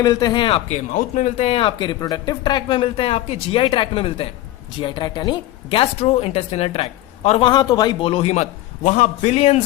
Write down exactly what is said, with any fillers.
मिलते हैं, आपके माउथ में मिलते हैं, आपके रिप्रोडक्टिव ट्रैक्ट में मिलते हैं, आपके जीआई ट्रैक्ट में मिलते हैं। जीआई ट्रैक्ट यानी गैस्ट्रो इंटेस्टिनल ट्रैक्ट। और वहां तो भाई बोलो ही मत, वहां बिलियंस